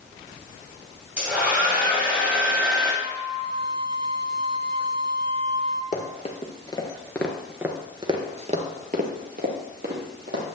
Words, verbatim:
(no speech)